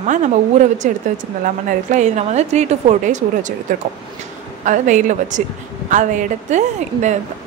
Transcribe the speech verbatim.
நம்ம ஊற வச்சு எடுத்து வச்சுருந்த லெமன் இருக்குல்ல, இது நம்ம வந்து த்ரீ டு ஃபோர் டேஸ் ஊற வச்சு எடுத்துருக்கோம். அதை வெயிலில் வச்சு அதை எடுத்து இந்த